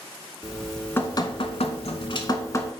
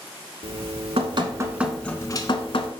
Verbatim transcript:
(no speech)